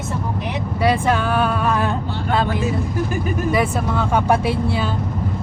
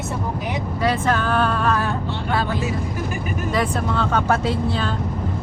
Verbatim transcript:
Sa bukid? Dahil sa, uh, dahil sa mga kapatid niya.